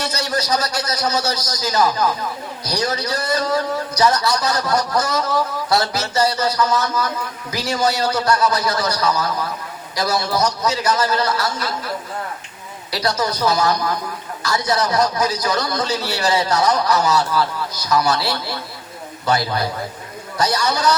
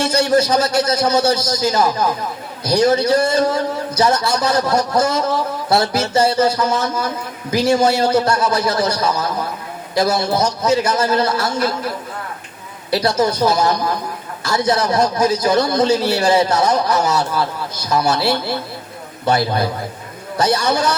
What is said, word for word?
চাইব সবাইকে যে সমদর্শী না হে অর্জুন যারা আমার ভক্ত তার বিদ্যায় তো সমান বিনিময়ে তো টাকা পয়সা তো সমান এবং ভক্তের গালা মেলানো আঙ্গুল এটা তো সমান আর যারা ভক্তের চরণ ধুলি নিয়ে বেড়ায় তারাও আমার সমানে বাইরে হয় তাই আমরা